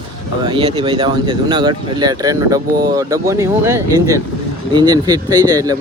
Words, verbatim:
હવે અહીંયાથી ભાઈ જવાનું છે જુનાગઢ, એટલે ટ્રેનનો ડબ્બો ડબ્બો નહીં હું કહે ઇન્જિન ઇન્જિન ફિટ થઈ જાય એટલે